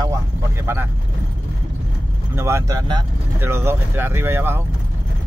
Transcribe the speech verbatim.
agua, porque para nada no va a entrar nada entre los dos, entre arriba y abajo.